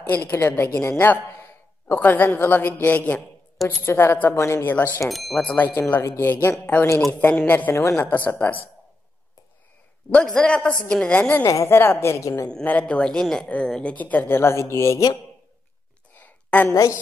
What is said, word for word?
الكلوب باقينا وقلنا نظل فيديو وجدتو ثارة تابوني مدي لاشين وتلايكي ملا فيديو أونيني ثاني مرثن ونا تصطاس دونك زرع طاس قمذانا هثرا غدير قمن مرد والين لو تيتر دو لا فيديو أما